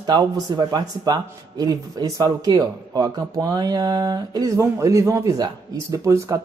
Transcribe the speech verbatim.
tal, você vai participar. Ele, eles falam o que, ó, ó, a campanha, eles vão, eles vão avisar isso depois dos quatorze